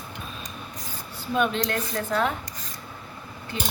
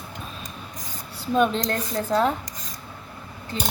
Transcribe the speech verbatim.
சும்மா அப்படியே லேஸ் லேஸாக